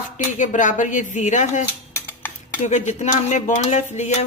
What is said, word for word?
half T के बराबर ये ज़ीरा है, क्योंकि जितना हमने बोनलेस लिया